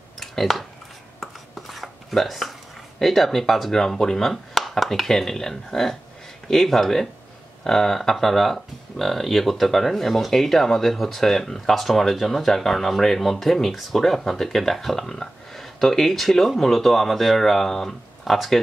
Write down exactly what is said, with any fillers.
এই যে ব্যাস, এইটা আপনি পাঁচ গ্রাম পরিমাণ আপনি খেয়ে নিলেন। হ্যাঁ, এইভাবে আপনারা ইয়ে করতে পারেন, এবং এইটা আমাদের হচ্ছে কাস্টমারের জন্য, যার কারণে আমরা এর মধ্যে মিক্স করে আপনাদেরকে দেখালাম না। তো এই ছিল মূলত আমাদের আজকে